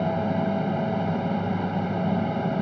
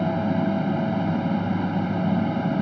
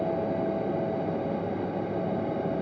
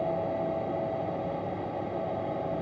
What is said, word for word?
(no speech)